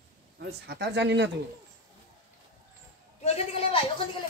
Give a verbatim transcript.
আমি সাঁতার জানি না তো। তুই এখান থেকে লে ভাই, ওখান থেকে লে।